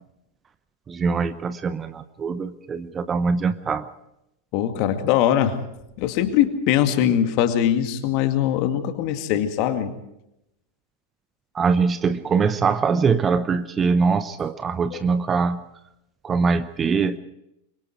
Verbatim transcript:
Cozinhou aí pra semana toda, que aí já dá uma adiantada. Pô, cara, que da hora. Eu sempre penso em fazer isso, mas eu, eu nunca comecei, sabe? A gente teve que começar a fazer, cara, porque, nossa, a rotina com a, com a Maitê